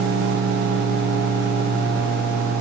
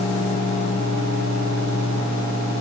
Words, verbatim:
(no speech)